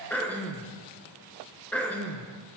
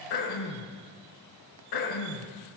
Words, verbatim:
(no speech)